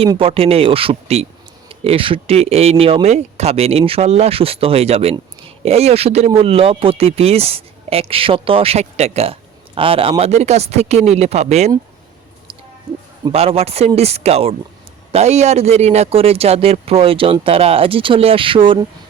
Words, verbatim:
Important এই ওষুধটি। এই ওষুধটি এই নিয়মে খাবেন, ইনশাল্লাহ সুস্থ হয়ে যাবেন। এই ওষুধের মূল্য প্রতি পিস একশত ষাট টাকা। আর আমাদের কাছ থেকে নিলে পাবেন বারো পার্সেন্ট ডিসকাউন্ট। তাই আর দেরি না করে যাদের প্রয়োজন তারা আজই চলে আসুন।